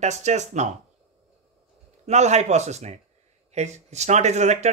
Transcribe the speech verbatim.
Test చేస్తున్నాం null హైపోథిసిస్ని. It's not is rejected